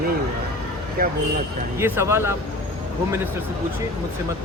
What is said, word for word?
नहीं हुआ, क्या बोलना चाहिए? ये सवाल आप होम मिनिस्टर से पूछिए, मुझसे मत।